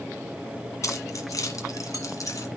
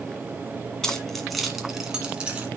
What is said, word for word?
(no speech)